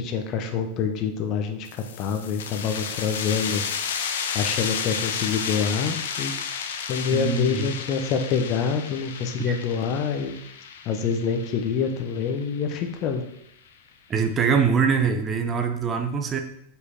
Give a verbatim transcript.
tinha cachorro perdido lá, a gente catava e acabava trazendo, achando que ia conseguir doar. E quando ia ver, já tinha se apegado, não conseguia doar, e às vezes nem queria também, e ia ficando. A gente pega amor, né, velho? Daí na hora de doar não consegue.